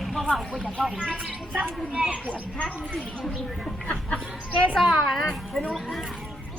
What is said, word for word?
เพราะว่าผมอยากก็ตั้งคุณปวดท่าไม่ถึงเกสรนะไปดู